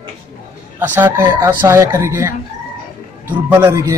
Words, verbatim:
ಅಸಹಾಯಕರಿಗೆ, ದುರ್ಬಲರಿಗೆ